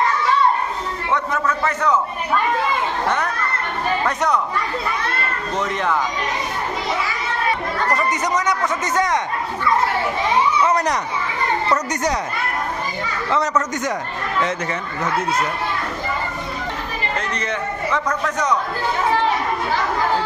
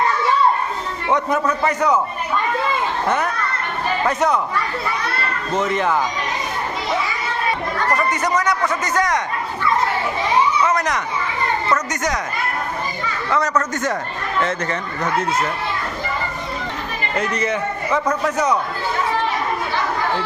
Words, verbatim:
Oh, তোমার পড়াত পাইছো? হ্যাঁ পাইছো? বড়িয়া। প্রসাদ দিছে ময়না? প্রসাদ দিছে? ও ময়না প্রসাদ দিছে? ও ময়না প্রসাদ দিছে? এই দেখেন প্রসাদ দিয়ে দিছে। এইদিকে ওই প্রসাদ পাইছো?